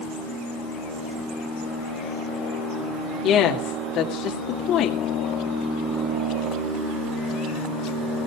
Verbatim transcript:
Yes, that's just the point.